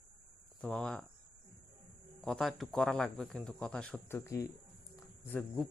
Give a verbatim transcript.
তো বাবা কথা একটু করা লাগবে, কিন্তু কথা সত্য কি যে গুপ্ত